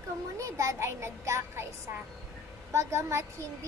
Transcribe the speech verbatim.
komunidad ay nagkakaisa, bagamat hindi